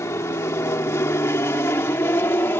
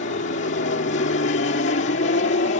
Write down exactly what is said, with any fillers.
(no speech)